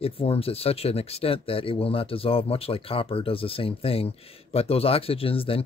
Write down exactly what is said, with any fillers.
it forms at such an extent that it will not dissolve, much like copper does the same thing. But those oxygens then